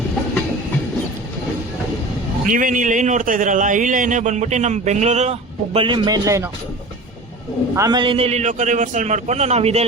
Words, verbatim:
ನೀವೇನು ಈ ಲೈನ್ ನೋಡ್ತಾ ಇದ್ರಲ್ಲ, ಈ ಲೈನೇ ಬಂದ್ಬಿಟ್ಟು ನಮ್ಮ ಬೆಂಗಳೂರು ಹುಬ್ಬಳ್ಳಿ ಮೇನ್ ಲೈನು. ಆಮೇಲಿಂದ ಇಲ್ಲಿ ಲೋಕಲ್ ರಿವರ್ಸಲ್ ಮಾಡ್ಕೊಂಡು ನಾವು ಇದೇ